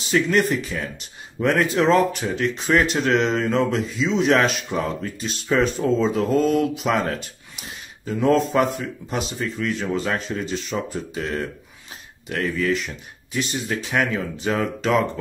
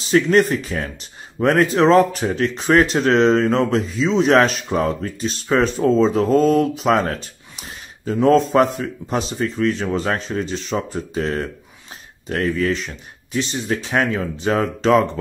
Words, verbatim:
significant. When it erupted, it created a, you know, a huge ash cloud which dispersed over the whole planet. The North Pacific region was actually disrupted the, the aviation. This is the canyon. There are dug